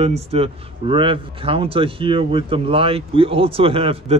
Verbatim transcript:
The rev counter here with them light. We also have the